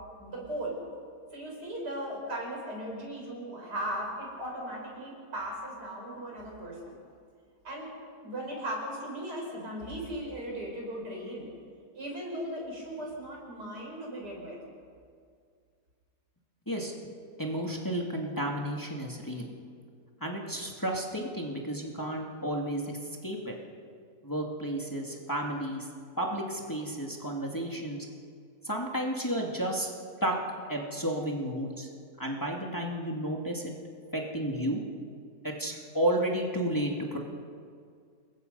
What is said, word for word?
the pole. So you see the kind of energy you have, it automatically passes down to another person. And when it happens to me, I suddenly feel irritated or drained, even though the issue was not mine to begin with. Yes, emotional contamination is real. And it's frustrating because you can't always escape it. Workplaces, families, public spaces, conversations. Sometimes you are just stuck absorbing moods, and by the time you notice it affecting you, it's already too late to protect.